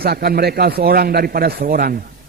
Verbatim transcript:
Rasakan mereka seorang daripada seorang.